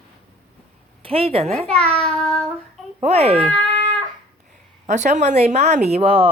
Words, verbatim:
Kaden á? Ôi. Ủa sao hôm nay má mì bò?